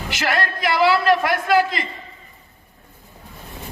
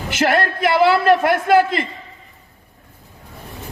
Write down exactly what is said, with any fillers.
शहर की आवाम ने फैसला की